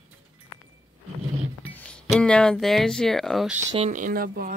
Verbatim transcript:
And now there's your ocean in a bottle.